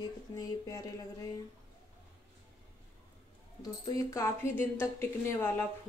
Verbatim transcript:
ये कितने ये प्यारे लग रहे हैं दोस्तों। ये काफी दिन तक टिकने वाला फूल